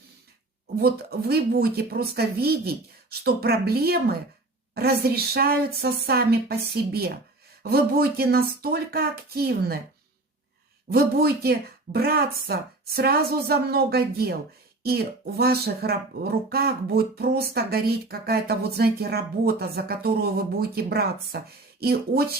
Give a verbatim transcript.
вот вы будете просто видеть, что проблемы разрешаются сами по себе. Вы будете настолько активны, вы будете браться сразу за много дел, и в ваших руках будет просто гореть какая-то, вот знаете, работа, за которую вы будете браться. И очень